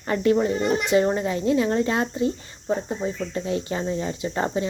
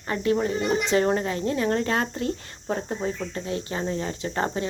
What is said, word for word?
അടിപൊളി ഒരു ഉച്ചയൂണ് കഴിഞ്ഞ് ഞങ്ങൾ രാത്രി പുറത്ത് പോയി ഫുഡ് കഴിക്കാമെന്ന് വിചാരിച്ചു കേട്ടോ. അപ്പോൾ